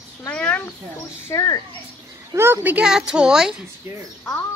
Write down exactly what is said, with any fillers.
My arm's so short. Look, they got a toy. Oh.